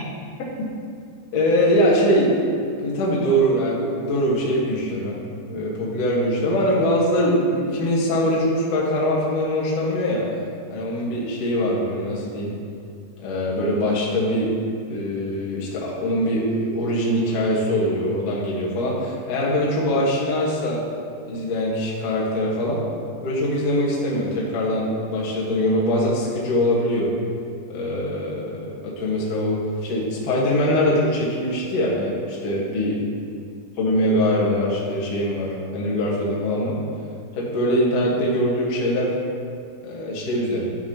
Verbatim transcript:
Eee, ya, şey, e, tabii doğru, yani, doğru bir şey görüşleri var. Eee, popüler görüşler ama, hani, bazıları kimi insan böyle çok süper kahraman filmlerinden hoşlanmıyor ya. Hani, onun bir şeyi var böyle, nasıl diyeyim, eee, böyle başta bir, eee, işte, a onun bir orijin hikâyesi oluyor, oradan geliyor falan. Eğer böyle çok aşinaysa izleyen kişi karaktere falan, böyle çok izlemek istemiyor tekrardan başladığını görüyor. Bazen sıkıcı olabiliyor. Eee, atıyorum mesela o şey Spider-Man'ler de çok çekilmişti ya, hani, işte bir Tobey Maguire var, işte şeyin var, Andrew Garfield'ın falan var. Hep böyle internette gördüğüm şeyler, eee, şey üzerine.